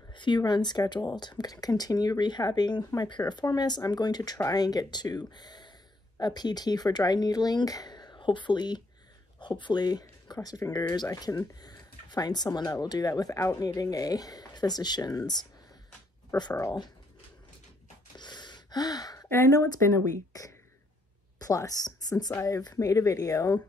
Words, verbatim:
few runs scheduled. I'm going to continue rehabbing my piriformis. I'm going to try and get to a P T for dry needling. Hopefully, hopefully, cross your fingers, I can find someone that will do that without needing a physician's referral. And I know it's been a week plus since I've made a video.